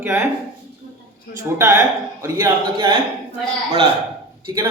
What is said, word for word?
क्या है, छोटा है, और ये आपका क्या है, बड़ा है, बड़ा है। ठीक है ना।